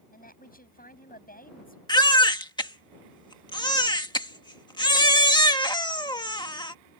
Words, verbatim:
and that we should find him a bed and